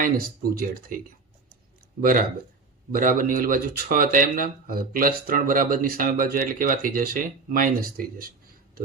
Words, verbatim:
minus to Z થઈ ગયું બરાબર બરાબરની ઓલી બાજુ છ હતા એમના હવે પ્લસ ત્રણ બરાબરની સામે બાજુ એટલે કેવા થઈ જશે માઇનસ થઈ જશે